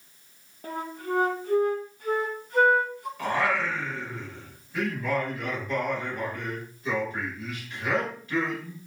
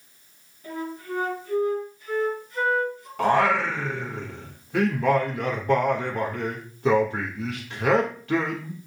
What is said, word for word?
Arr, in meiner Badewanne, da bin ich Captain.